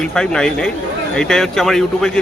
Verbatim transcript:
five nine eight এইটাই হচ্ছে আমার ইউটিউবে যে